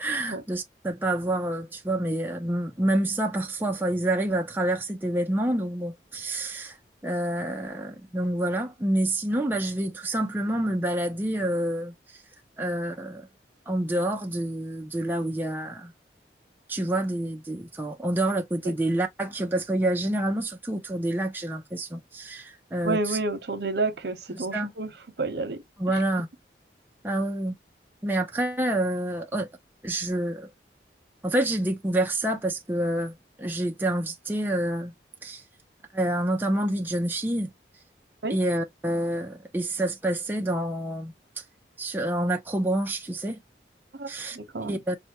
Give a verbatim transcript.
De s de pas avoir, heu, tu vois? Mais, heu, m même ça parfois, enfin, ils arrivent à traverser tes vêtements donc bon. Heu, donc voilà. Mais sinon, bah, je vais tout simplement me balader, heu heu, en dehors de de là où il y a, tu vois? Des des enfin, en dehors, à côté Ouais. des lacs, parce qu'il y a généralement surtout autour des lacs, j'ai l'impression. Heu, Oui, tout ç oui, autour des lacs, heu, c'est tout ça. dangereux, faut pas y aller. Voilà. Ah oui, oui. Mais après, heu, heu, je en fait, j'ai découvert ça parce que, heu, j'ai été invitée, heu, à un enterrement de vie de jeune fille Oui. et heu et ça se passait dans sur en accrobranche, tu sais? Ah, d'accord. Et heu